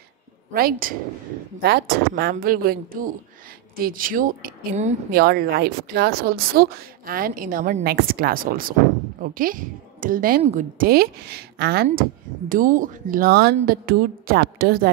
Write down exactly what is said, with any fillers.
right? That ma'am will going to teach you in your live class also and in our next class also. Okay, till then, good day, and do learn the two chapters that